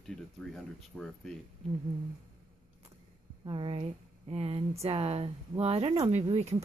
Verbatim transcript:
to three hundred square feet. Mm-hmm. All right. And, uh, well, I don't know, maybe we can